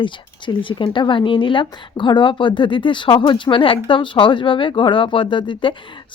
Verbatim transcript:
chilli চিকেনটা বানিয়ে নিলাম ঘরোয়া পদ্ধতিতে, সহজ মানে একদম সহজভাবে ঘরোয়া পদ্ধতিতে